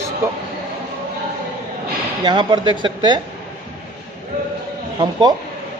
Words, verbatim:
इसको यहाँ पर देख सकते हैं हमको